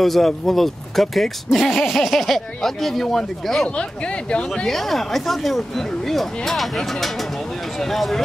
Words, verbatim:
Those, uh, one of those cupcakes? I'll go. give you one to go. They look good, don't they? Yeah, I thought they were pretty real. Yeah, they do. Now,